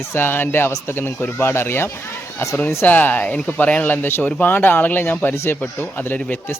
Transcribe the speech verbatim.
നിസാൻ്റെ അവസ്ഥയൊക്കെ നിങ്ങൾക്ക് ഒരുപാട് അറിയാം. അസ്ഫറുന്നീസ എനിക്ക് പറയാനുള്ള എന്താ വെച്ചാൽ ഒരുപാട് ആളുകളെ ഞാൻ പരിചയപ്പെട്ടു. അതിലൊരു വ്യത്യസ്ത